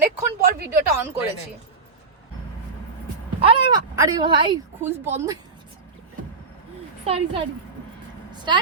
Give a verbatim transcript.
অনেকক্ষণ পর ভিডিওটা অন করেছি। আরে আরে ভাই খুশ বন্ধ। Sorry sorry